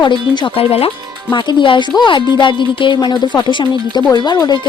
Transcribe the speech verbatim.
পরের দিন সকালবেলা মাকে দিয়ে আসবো আর দিদা আর দিদিকে মানে ওদের ফটোর সামনে দিতে বলবো আর ওদেরকে